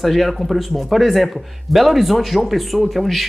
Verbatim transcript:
passageiro com preço bom. Por exemplo, Belo Horizonte, João Pessoa, que é um destino